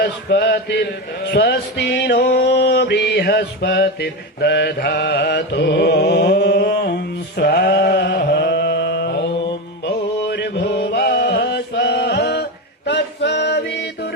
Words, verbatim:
स्वस्ति नो बृहस्पतिर् दधातु स्वाहा ॐ भूर्भुवः स्वः तत्सवितुर्वरेण्यं